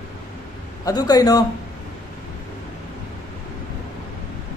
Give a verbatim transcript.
ꯑꯗꯨ ꯀꯩꯅꯣ